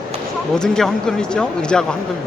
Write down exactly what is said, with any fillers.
모든 게 황금이죠. 의자가 황금입니다.